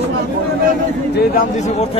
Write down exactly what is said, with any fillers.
যে দাম দিছে